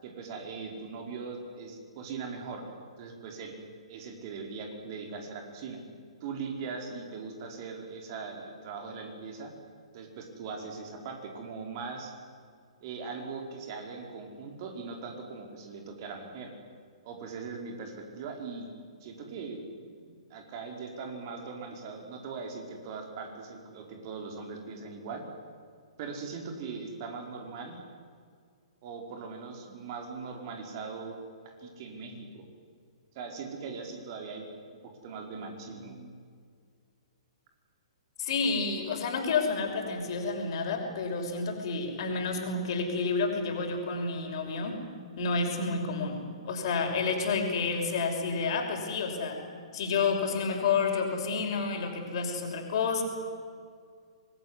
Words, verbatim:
que pues eh, tu novio es, cocina mejor, entonces pues él es el que debería dedicarse a la cocina. Tú limpias y te gusta hacer esa, el trabajo de la limpieza, entonces pues tú haces esa parte, como más eh, algo que se haga en conjunto y no tanto como pues le toque a la mujer. O pues esa es mi perspectiva y siento que acá ya está más normalizado. No te voy a decir que todas partes o que todos los hombres piensan igual, pero sí siento que está más normal, o por lo menos más normalizado aquí que en México. O sea, siento que allá sí todavía hay un poquito más de machismo. Sí, o sea, no quiero sonar pretenciosa ni nada, pero siento que al menos como que el equilibrio que llevo yo con mi novio no es muy común. O sea, el hecho de que él sea así de, ah, pues sí, o sea, si yo cocino mejor, yo cocino y lo que tú haces es otra cosa.